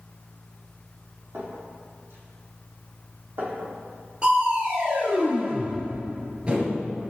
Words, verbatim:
(no speech)